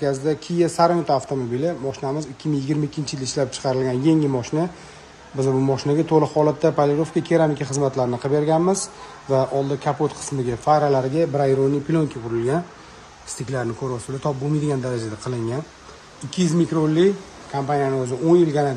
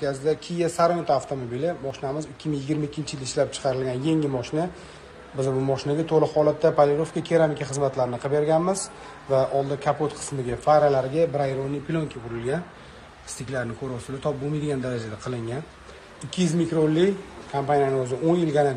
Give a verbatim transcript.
Gazda Kia Sorento avtomobili. Mashinamiz ikki ming yigirma ikkinchi yilda ishlab chiqarilgan yangi mashina. Biz bu mashinaga to'liq holatda polirovka keramika xizmatlarini qilib berganmiz va oldin kapot qismiga, faralariga bir ayronli plyonka urilgan. Stiklarni ko'rasizlar, top bo'lmaydigan darajada qilingan. ikki yuz mikronli kompaniyamiz o'zi o'n yil